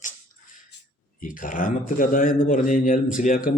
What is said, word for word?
ഈ കറാമത്ത് കഥ എന്ന് പറഞ്ഞു കഴിഞ്ഞാൽ മുസ്ലിയാക്ക